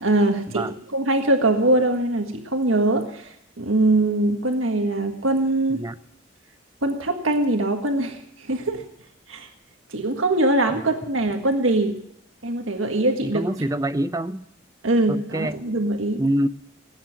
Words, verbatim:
Ờ, chị Vâng, không hay chơi cờ vua đâu nên là chị không nhớ. Ừm, quân này là quân dạ. quân tháp canh gì đó, quân này chị cũng không nhớ lắm quân này là quân gì. Em có thể gợi ý cho chị Có được muốn không? sử dụng gợi ý không? Ừ, Ok. có, chị dùng gợi ý. Ừm,